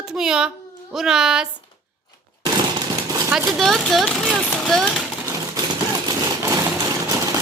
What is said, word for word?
dağıtmıyor. Uras. Hadi dağıt, dağıtmıyorsun, dağıt.